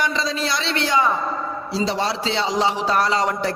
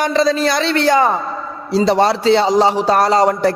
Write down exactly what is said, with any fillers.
நீ அறிவியா? இந்த வார்த்தையை அல்லாஹு தஆலா அவன்கிட்ட